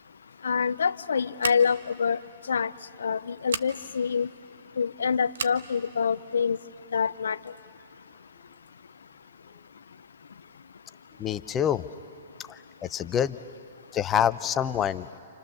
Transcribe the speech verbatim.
And that's why I love our chats. Uh, we always seem to end up talking about things that matter. Me too. It's a good to have someone